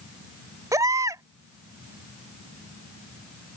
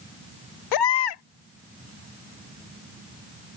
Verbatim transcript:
(no speech)